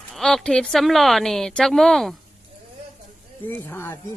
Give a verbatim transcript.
ออกทีบสำล้อนี่จักโมงตีห้าตี